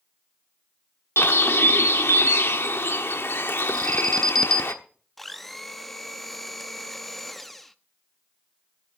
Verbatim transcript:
(no speech)